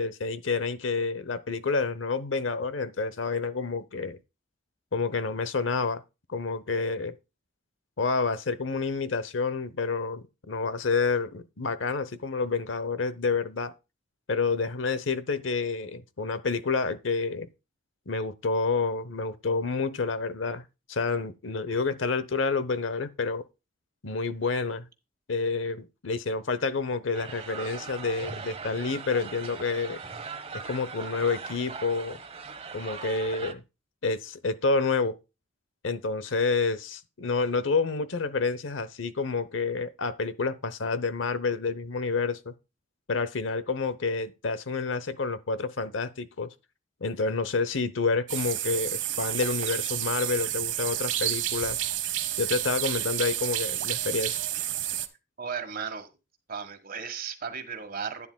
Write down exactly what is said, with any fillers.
decían y que eran y que la película de los nuevos Vengadores, entonces esa vaina como que, como que no me sonaba, como que "Joda, va a ser como una imitación, pero no va a ser bacana, así como los Vengadores de verdad. Pero déjame decirte que fue una película que me gustó, me gustó mucho, la verdad. O sea, no digo que está a la altura de los Vengadores, pero muy buena. Eh, le hicieron falta como que las referencias de, de Stan Lee, pero entiendo que es como que un nuevo equipo, como que es, es todo nuevo. Entonces, no, no tuvo muchas referencias así como que a películas pasadas de Marvel del mismo universo, pero al final como que te hace un enlace con los Cuatro Fantásticos. Entonces, no sé si tú eres como que fan del universo Marvel o te gustan otras películas. Yo te estaba comentando ahí como que la experiencia. Oh, hermano, pa, me coges, papi, pero barro.